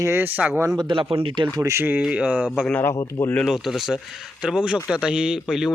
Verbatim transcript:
हे सागवानबद्दल आपण डिटेल थोडीशी बघणार आहोत, बोललेलो होतो तसं. तर बघू शकतो आता ही पहिली